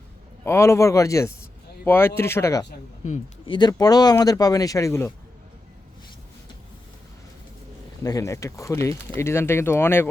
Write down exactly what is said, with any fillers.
All over gorgeous, পঁয়ত্রিশশো টাকা। হুম, ঈদের পরেও আমাদের পাবেন এই শাড়িগুলো। দেখেন একটা খুলি, এই ডিজাইনটা কিন্তু অনেক